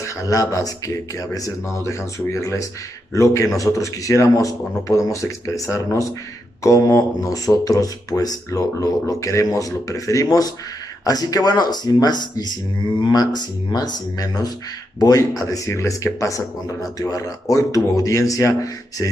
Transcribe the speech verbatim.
jaladas que, que a veces no nos dejan subirles lo que nosotros quisiéramos o no podemos expresarnos como nosotros pues lo, lo, lo queremos, lo preferimos. Así que bueno, sin más y sin más, sin más y menos, voy a decirles qué pasa con Renato Ibarra. Hoy tuvo audiencia, se